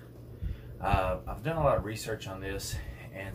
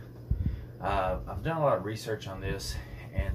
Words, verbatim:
Uh, I've done a lot of research on this, and